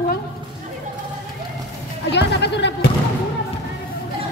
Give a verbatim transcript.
Ayun, dapat sudah pulang.